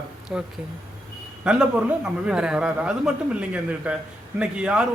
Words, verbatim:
Okay, நல்ல பொருள் நம்ம வீட்டுக்கு வராது. அது மட்டும் இல்லைங்க, என்கிட்ட இன்னைக்கு யார்